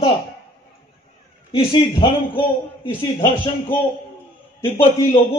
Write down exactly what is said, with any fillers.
इसी धर्म को, इसी दर्शन को तिब्बती लोगों